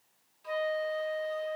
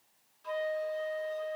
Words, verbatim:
(no speech)